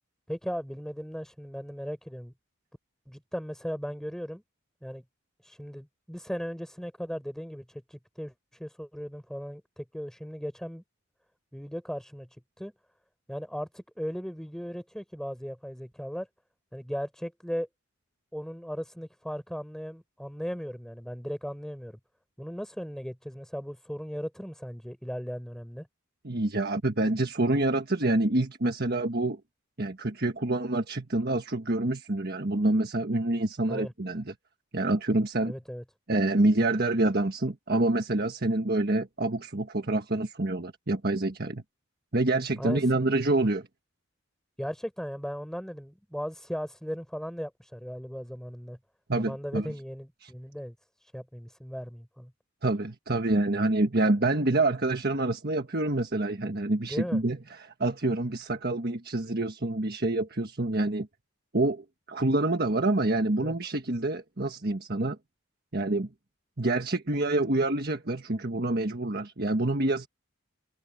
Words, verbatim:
Peki abi bilmediğimden şimdi ben de merak ediyorum. Cidden mesela ben görüyorum. Yani şimdi bir sene öncesine kadar dediğin gibi ChatGPT'ye bir şey soruyordum falan tekliyordu. Şimdi geçen bir video karşıma çıktı. Yani artık öyle bir video üretiyor ki bazı yapay zekalar. Yani gerçekle onun arasındaki farkı anlayam anlayamıyorum yani. Ben direkt anlayamıyorum. Bunun nasıl önüne geçeceğiz? Mesela bu sorun yaratır mı sence ilerleyen dönemde? Ya abi bence sorun yaratır. Yani ilk mesela bu yani kötüye kullanımlar çıktığında az çok görmüşsündür. Yani bundan mesela ünlü insanlar Tabii. etkilendi. Yani atıyorum sen Evet, evet. e, milyarder bir adamsın ama mesela senin böyle abuk subuk fotoğraflarını sunuyorlar yapay zeka ile. Ve gerçekten Ama de si- inandırıcı oluyor. gerçekten ya ben ondan dedim. Bazı siyasilerin falan da yapmışlar galiba zamanında. Tabii Zamanında tabii. dedim yeni yeni de şey yapmayayım isim vermeyeyim falan. Tabii tabii yani hani yani ben bile arkadaşlarım arasında yapıyorum mesela yani hani bir Değil mi? şekilde atıyorum bir sakal bıyık çizdiriyorsun bir şey yapıyorsun yani o kullanımı da var ama yani bunun bir Evet. şekilde nasıl diyeyim sana yani gerçek dünyaya uyarlayacaklar çünkü buna mecburlar. Yani bunun bir